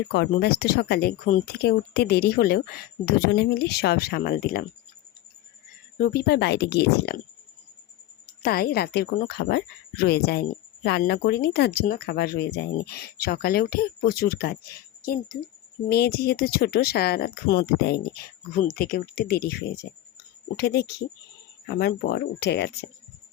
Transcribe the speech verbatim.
কর্মব্যস্ত সকালে ঘুম থেকে উঠতে দেরি হলেও দুজনে মিলে সব সামাল দিলাম। রবিবার বাইরে গিয়েছিলাম, তাই রাতের কোনো খাবার রয়ে যায়নি, রান্না করিনি, তার জন্য খাবার রয়ে যায়নি। সকালে উঠে প্রচুর কাজ, কিন্তু মেয়ে যেহেতু ছোট, সারা রাত ঘুমোতে দেয়নি, ঘুম থেকে উঠতে দেরি হয়ে যায়। উঠে দেখি আমার বর উঠে গেছে।